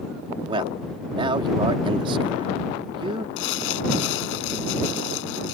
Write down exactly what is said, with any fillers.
Well, now you are in the sky. You...